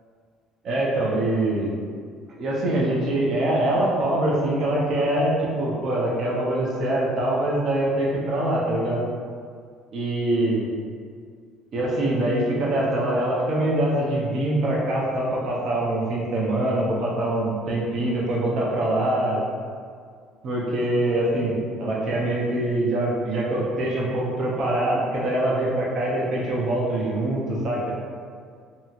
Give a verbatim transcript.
É, então, e, e assim, a gente, é, ela cobra, assim, que ela quer, tipo, pô, ela quer um bagulho sério e tal, mas daí eu tenho que ir pra lá, tá ligado? E, e assim, daí fica nessa, ela, ela fica meio dessa de vir pra cá só pra passar um fim de semana, pra passar um tempinho, depois voltar pra lá, porque, assim, ela quer meio que já, já que eu esteja um pouco preparado, porque daí ela vem pra cá e de repente eu volto junto, saca?